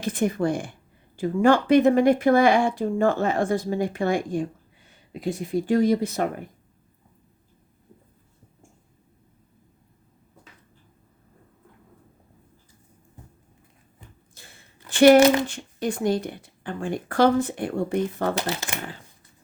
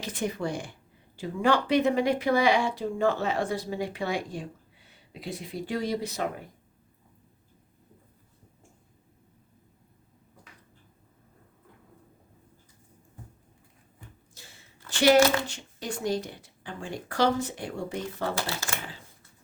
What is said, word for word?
negative way. Do not be the manipulator. Do not let others manipulate you. Because if you do, you'll be sorry. Change is needed. And when it comes, it will be for the better.